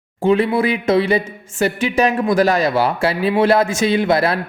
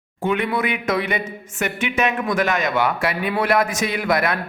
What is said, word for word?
കുളിമുറി, toilet, സെപ്റ്റി tank മുതലായവ കന്നിമൂലാദിശയിൽ വരാൻ